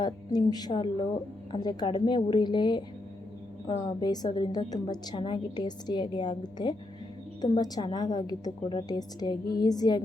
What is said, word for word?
ಹತ್ತು ನಿಮಿಷಲ್ಲೋ ಅಂದರೆ ಕಡಿಮೆ ಉರಿಲೇ ಬೇಯಿಸೋದ್ರಿಂದ ತುಂಬ ಚೆನ್ನಾಗಿ ಟೇಸ್ಟಿಯಾಗಿ ಆಗುತ್ತೆ. ತುಂಬ ಚೆನ್ನಾಗಾಗಿತ್ತು ಕೂಡ, ಟೇಸ್ಟಿಯಾಗಿ ಈಸಿಯಾಗಿ